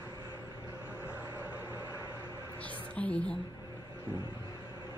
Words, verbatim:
He's eyeing him. Hmm.